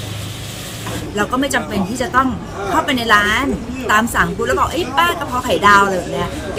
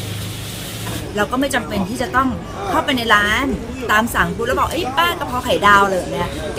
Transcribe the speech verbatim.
เราก็ไม่จำเป็นที่จะต้องเข้าไปในร้านตามสั่งปุ๊บแล้วบอกเอ้ยป้ากะเพราไข่ดาวเลยเนี่ย